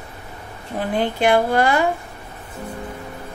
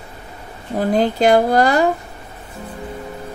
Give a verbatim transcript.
उन्हें क्या हुआ?